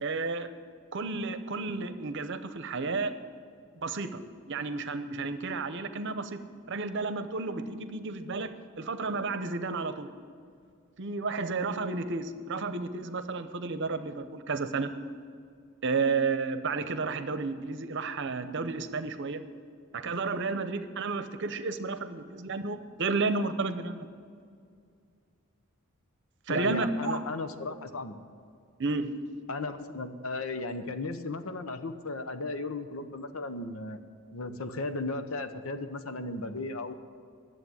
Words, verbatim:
آه كل كل انجازاته في الحياه بسيطه، يعني مش هن مش هننكرها عليه لكنها بسيطه. الراجل ده لما بتقول له بتيجي بيجي في بالك الفتره ما بعد زيدان على طول. في واحد زي رافا بينيتيز، رافا بينيتيز مثلا فضل يدرب ليفربول كذا سنه، آه بعد كده راح الدوري الانجليزي، راح الدوري الاسباني شويه، بعد كده درب ريال مدريد. انا ما بفتكرش اسم رافا بينيتيز لانه غير لانه مرتبط بريال مدريد. فريال يعني مدريد انا انا صراحه صعب. انا مثلا يعني كان نفسي مثلا اشوف اداء يورجن كلوب مثلا في القياده اللي هو بتاع في قياده مثلا امبابي او